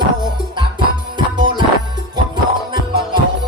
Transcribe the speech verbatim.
(no speech)